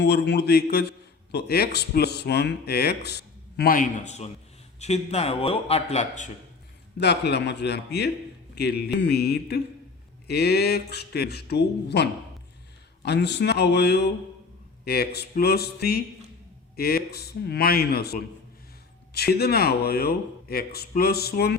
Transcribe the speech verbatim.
વર્ગમૂળ તો એક જ, તો x plus one x minus one. છેદના અવયવ આટલા જ છે. દાખલામાં જો આપીએ કે limit x tends to one, અંશના અવયવ x plus three x minus one, છેદના અવયવ એક્સ પ્લસ વન